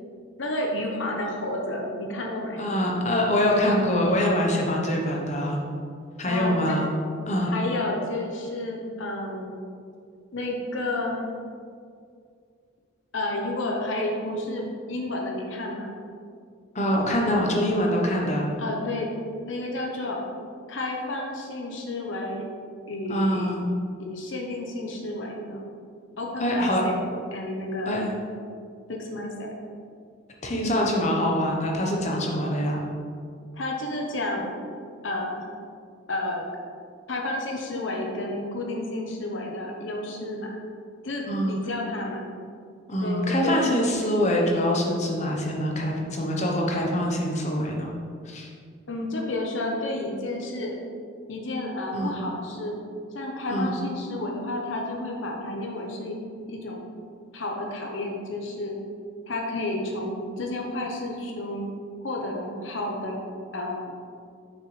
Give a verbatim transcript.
那个余华的《猴子》，你看过没？啊，呃，我有看过，我也蛮喜欢这本的。还有哦，这吗？嗯。还有就是，嗯，那个呃，如果还有一部是英文的，你看吗？啊，我看的，我中英文都看的。呃，对，那个叫做开放性思维与啊，与限定性思维那个 open 哎，好，mindset and 那个 哎，fixed mindset。听上去蛮好玩的。它是讲什么的呀？它就是讲呃呃开放性思维跟固定性思维的优势嘛，就是嗯比较它嘛。对，嗯，开放性思维主要是指哪些呢？开，什么叫做开放性思维呢？嗯，就比如说对一件事，一件呃不嗯好的事，像开放嗯性思维的话，他就会把它认为是一一种好的考验，就是他可以从这件坏事中获得好的呃